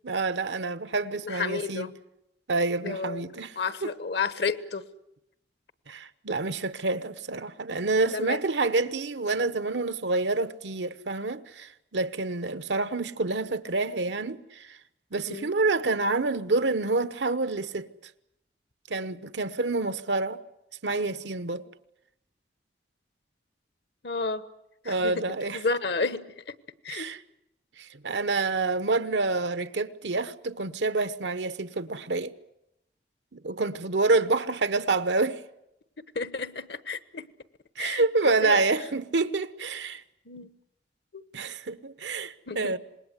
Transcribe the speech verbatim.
اه لا انا بحب اسماعيل حميدو. ياسين. ايوه ابن حميد. وعفر... وعفريتو. لا مش فاكراها ده بصراحة، لأن أنا سمعت تمام. الحاجات دي وأنا زمان وأنا صغيرة كتير، فاهمة؟ لكن بصراحة مش كلها فاكراها يعني. بس في مم. مرة كان عامل دور إن هو اتحول لست. كان كان فيلم مسخرة إسماعيل ياسين برضه. اه. اه لا. زهق. أنا مرة ركبت يخت كنت شبه إسماعيل ياسين في البحرية، وكنت في دوار البحر، حاجة صعبة أوي. فأنا يعني